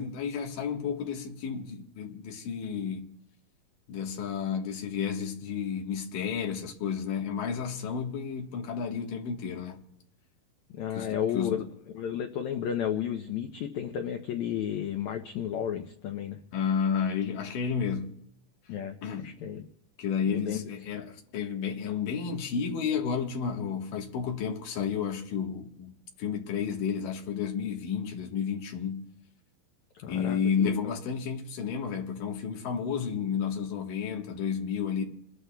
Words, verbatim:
Daí já sai um pouco desse tipo de, desse dessa desse viés de mistério, essas coisas, né? É mais ação e pancadaria o tempo inteiro, né? Que Ah, os, é que os, o. Eu eu tô lembrando, é o Will Smith e tem também aquele Martin Lawrence também, né? ah, ele, acho que é ele mesmo. É, acho que é ele. Que daí Eu eles lembro. é, é- teve bem- é um bem antigo e agora última, o- faz pouco tempo que saiu, acho que o, o filme três deles, acho que foi dois mil e vinte, dois mil e vinte e um. Caraca, E que levou legal. bastante gente pro cinema, velho, porque é um filme famoso em mil novecentos e noventa, dois mil ali.